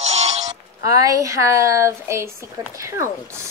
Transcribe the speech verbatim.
I have a secret account.